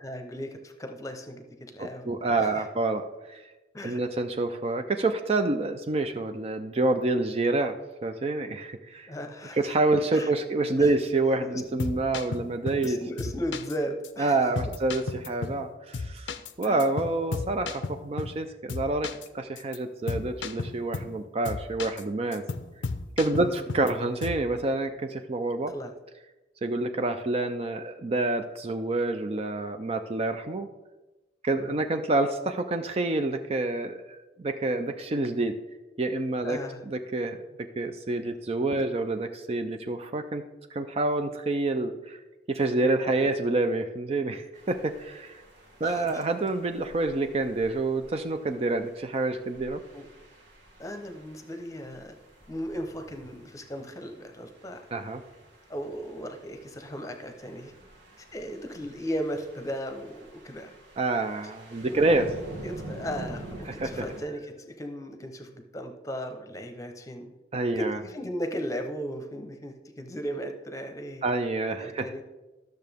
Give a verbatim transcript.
آه، قُل لي كتفكّر ببلايص فين كنتي كتلعب و آه فوالا. كنا تنشوف كتشوف حتى ال سميتو ال الديور ديال الجيران فهمتيني. آه. كتحاول تشوف واش واش دايز شي واحد من تما والّا ما دايزش. شنو شنو تزاد. آه واش زادت شي حاجة. واه صراحة فوق ما مشيت ضروري كتلقى شي حاجة تزادت ولا شي واحد ما بقاش، شي واحد مات. كتبدا تفكّر فهمتيني، مثلًا كنتي في الغربة الله. تيقول لك راه فلان دار تزوّج ولا مات الله يرحمه. كان أنا كنطلع للسطح وكنتخيّل داك داك داك الشي الجديد، يا إما داك آه. داك داك السيد اللي تزوّج أولا داك السيد اللي توفى. كنت كنحاول نتخيّل كيفاش دايرة الحياة بلا بيه فهمتيني. فهادو من بين الحوايج اللي كندير. وأنت شنو كدير، عندك شي حوايج كديرهم؟ أنا بالنسبة ليا المهم une fois كن فاش كندخل بعدا للدار أها، أو راه كي كيسرحوا معاك عاوتاني شي دوك الأيامات القدام وكذا. آه، الذكريات. كت آه، كتشوف عاوتاني كت كن كنشوف قدام الدار اللعيبات فين كن أييه، فين كنا كنلعبوا، فين كنتِ كتجري مع الدراري أييه. عاوتاني.